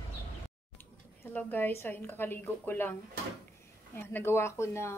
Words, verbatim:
Hello guys, ayun kakaligo ko lang. Ayan, nagawa ko na